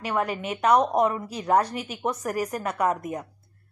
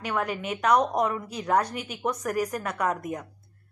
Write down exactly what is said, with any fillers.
वाले नेताओं और उनकी राजनीति को सिरे से नकार दिया।